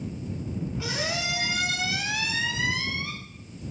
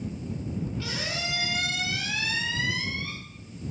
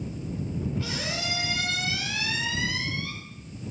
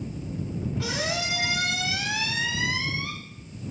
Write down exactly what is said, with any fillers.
(no speech)